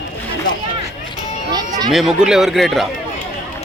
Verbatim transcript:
మీ ముగ్గురులో ఎవరు గ్రేటరా?